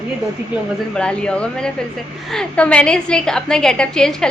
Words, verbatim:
ये दो तीन किलो वजन बढ़ा लिया होगा मैंने फिर से, तो मैंने इसलिए अपना गेटअप चेंज कर